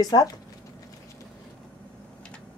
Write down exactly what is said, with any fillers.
के साथ